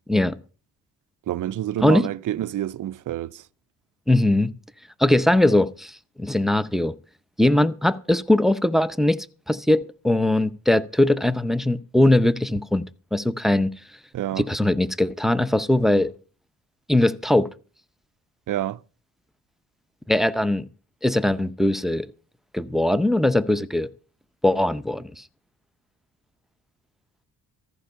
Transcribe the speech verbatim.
Ja. Ich glaube, Menschen sind Auch immer ein nicht? Ergebnis ihres Umfelds. Mhm. Okay, sagen wir so, ein Szenario. Jemand hat, ist gut aufgewachsen, nichts passiert und der tötet einfach Menschen ohne wirklichen Grund. Weißt du, kein, die Ja, Person hat nichts getan, einfach so, weil ihm das taugt. ja. Wäre er dann, ist er dann böse geworden oder ist er böse geboren worden?